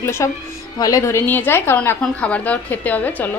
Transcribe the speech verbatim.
এগুলো সব হলে ধরে নিয়ে যায়, কারণ এখন খাবার দাবার খেতে হবে। চলো